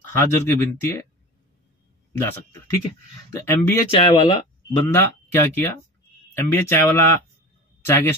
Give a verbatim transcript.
हाथ जोड़ के विनती है, जा सकते हो, ठीक है। तो एमबीए चाय वाला बंदा क्या किया, एमबीए चाय वाला चाय के